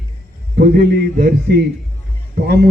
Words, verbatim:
పొదిలి దర్శి పాము